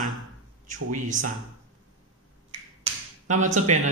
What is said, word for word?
除以三。那么这边呢？